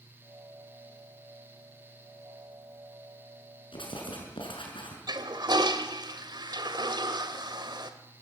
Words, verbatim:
(no speech)